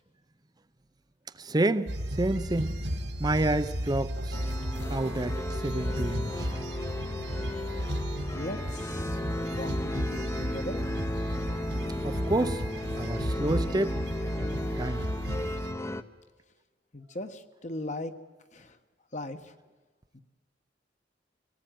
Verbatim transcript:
Same, same, same. My eyes clocks out at seven p m. Yes, walking together. Of course, our slow step time. Just like life,